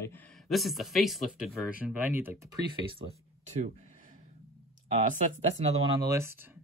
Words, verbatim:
This is the facelifted version, but I need like the pre-facelift too. Uh, so that's, that's another one on the list.